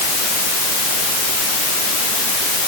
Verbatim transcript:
(no speech)